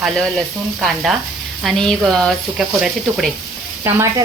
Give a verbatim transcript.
आलं, लसूण, कांदा आणि सुक्या खोबऱ्याचे तुकडे, टमाटर